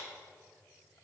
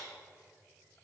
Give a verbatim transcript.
(no speech)